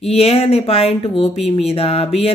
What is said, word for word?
ఈ ఏ అనే point OP మీద బి